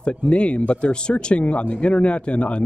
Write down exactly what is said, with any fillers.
that name, but they're searching on the internet and on